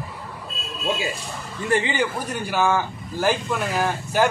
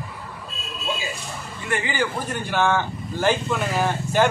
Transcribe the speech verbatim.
okay, இந்த video பிடிச்சிருந்துச்சுன்னா like பண்ணுங்க, ஷேர்